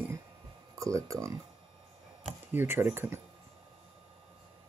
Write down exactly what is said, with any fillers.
click on here, try to connect.